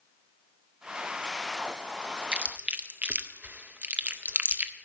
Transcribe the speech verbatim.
(no speech)